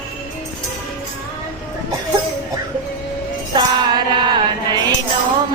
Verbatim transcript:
તારા નૈનો